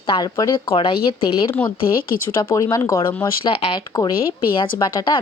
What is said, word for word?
তারপরে কড়াইয়ে তেলের মধ্যে কিছুটা পরিমাণ গরম মশলা অ্যাড করে পেঁয়াজ বাটাটা